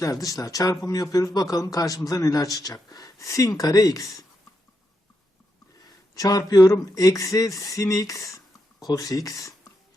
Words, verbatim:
içler dışlar çarpımı yapıyoruz. Bakalım karşımıza neler çıkacak. Sin kare x. Çarpıyorum. Eksi sin x cos x